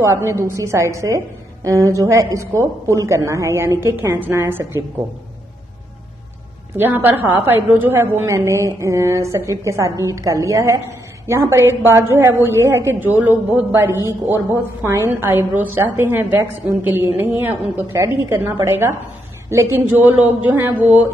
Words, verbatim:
तो आपने दूसरी साइड से जो है इसको पुल करना है, यानी कि खींचना है स्ट्रिप को। यहाँ पर हाफ आईब्रो जो है वो मैंने स्ट्रिप के साथ बीट कर लिया है। यहाँ पर एक बात जो है वो ये है कि जो लोग बहुत बारीक और बहुत फाइन आईब्रोज चाहते हैं, वैक्स उनके लिए नहीं है, उनको थ्रेड ही करना पड़ेगा। लेकिन जो लोग जो हैं वो